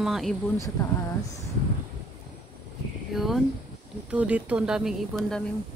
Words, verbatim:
Mga ibon sa taas. Yun. Dito, dito. Ang daming ibon. Daming